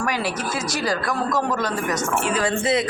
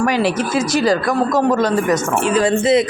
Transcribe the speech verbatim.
நம்ம இன்னைக்கு திருச்சியில் இருக்க முக்கம்பூர்லேருந்து பேசுகிறோம். இது வந்து